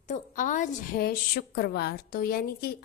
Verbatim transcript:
तो आज है शुक्रवार, तो यानी कि